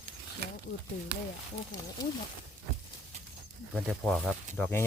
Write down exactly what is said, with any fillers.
แล้วอืดตื่นเลยอ่ะโอ้โหอุ้ยหมดมันจะพอครับดอกนี้